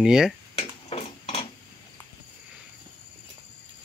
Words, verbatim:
নিয়ে